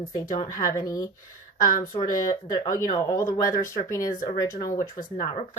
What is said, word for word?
They don't have any um, sort of, you know, all the weather stripping is original, which was not replaced.